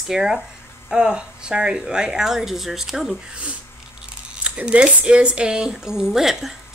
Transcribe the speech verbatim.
mascara. Oh, sorry, my allergies are just killing me. This is a lip